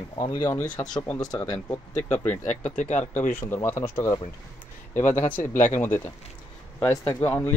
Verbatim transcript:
Only only সাতশো পঞ্চাশ টাকা। দেখেন প্রত্যেকটা প্রিন্ট একটা থেকে আরেকটা বেশি সুন্দর, মাথা নষ্ট করা প্রিন্ট। এবার দেখাচ্ছে ব্ল্যাকের মধ্যে, এটা প্রাইস থাকবে অনলি